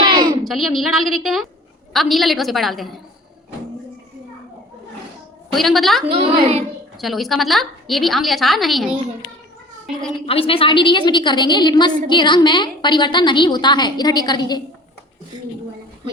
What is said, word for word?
चलिए अब नीला डाल के देखते हैं। अब नीला लिटमस पेपर डालते हैं। कोई रंग बदला? नहीं। चलो इसका मतलब ये भी आमले अचार नहीं है, नहीं है। अब इसमें सारणी दी है, इसमें टिक कर देंगे। लिटमस के रंग में परिवर्तन नहीं होता है, इधर टिक कर दीजिए।